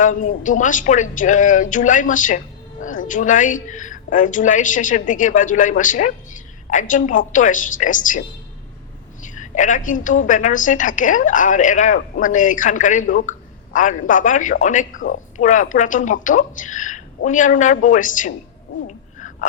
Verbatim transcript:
দু মাস পরে জুলাই মাসে জুলাই জুলাইয়ের শেষের দিকে বা জুলাই মাসে একজন ভক্ত এসছে। এরা কিন্তু বেনারসে থাকে আর এরা মানে এখানকারই লোক, আর বাবার অনেক পুরা পুরাতন ভক্ত। উনি আর ওনার বউ এসছেন।